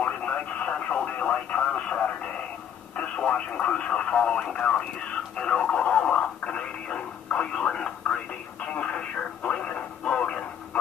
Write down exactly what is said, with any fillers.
Midnight Central Daylight Time Saturday. This watch includes the following counties: in Oklahoma, Canadian, Cleveland, Grady, Kingfisher, Lincoln, Logan,